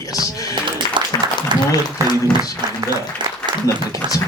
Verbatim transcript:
S ಮೂವತ್ತೈದು ವರ್ಷಗಳಿಂದ ನನ್ನ ಕೆಲಸ